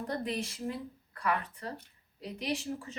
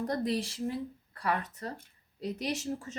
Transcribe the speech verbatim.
değişimin kartı. E, değişimi kucak